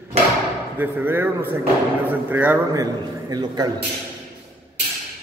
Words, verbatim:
de febrero nos, nos entregaron el, el local.